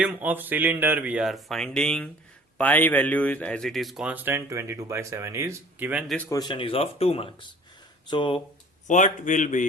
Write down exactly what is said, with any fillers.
volume of cylinder we are finding. Pi value is as it is constant, twenty-two by seven is given. This question is of two marks. So what will be